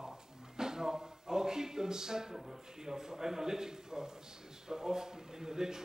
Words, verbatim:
Now, I'll keep them separate here for analytic purposes, but often in the literature